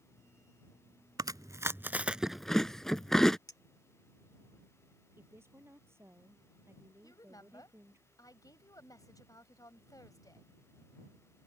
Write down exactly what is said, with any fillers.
If this were not so, I believe you remember? I gave you a message about it on Thursday.